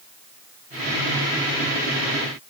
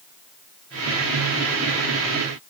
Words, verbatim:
(no speech)